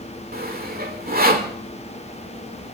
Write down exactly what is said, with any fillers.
(no speech)